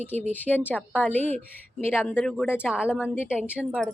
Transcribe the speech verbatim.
మీకు ఈ విషయం చెప్పాలి. మీరందరూ కూడా చాలామంది టెన్షన్ పడుతున్నారు.